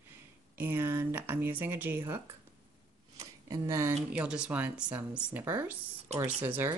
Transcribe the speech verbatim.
And I'm using a G hook. And then you'll just want some snippers or scissors.